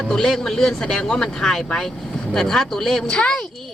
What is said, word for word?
ตัวเลขมันเลื่อนแสดงว่ามันถ่ายไปแต่ถ้าตัวเลขมันอยู่ที่